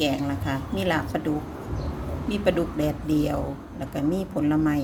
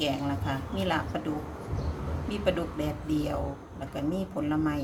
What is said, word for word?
แกงล่ะค่ะมีลาบปลาดุกมีปลาดุกแดดเดียวแล้วก็มีผลไม้